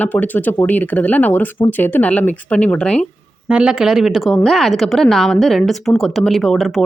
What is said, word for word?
நான் பொடிச்சு வச்ச பொடி இருக்கிறதுல நான் ஒரு ஸ்பூன் சேர்த்து நல்லா மிக்ஸ் பண்ணி விடுறேன். நல்லா கிளறி விட்டுக்கோங்க. அதுக்கப்புறம் நான் வந்து ரெண்டு ஸ்பூன் கொத்தமல்லி பவுடர் போ